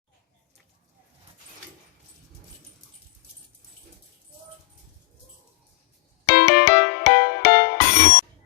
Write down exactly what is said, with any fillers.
(no speech)